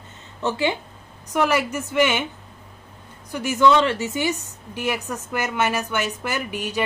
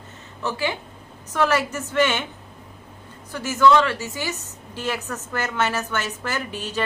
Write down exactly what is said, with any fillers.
Okay, so like this way, so these are, this is dx square minus y square dz